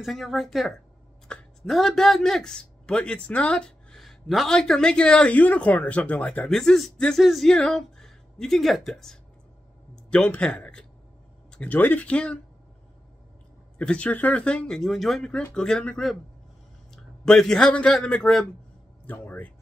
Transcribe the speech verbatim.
then you're right there. It's not a bad mix, but it's not not like they're making it out of unicorn or something like that. This is this is, you know, you can get this. Don't panic. Enjoy it if you can. If it's your sort of thing and you enjoy McRib, go get a McRib. But if you haven't gotten a McRib, don't worry.